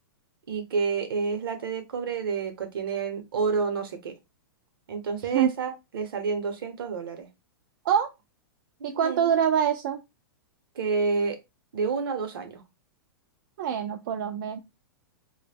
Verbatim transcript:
y que es la T de cobre de, que tiene oro no sé qué. Entonces esa le salía en doscientos dólares. Oh, ¿y cuánto Mm. duraba eso? Que de uno a dos años. Bueno, por lo menos.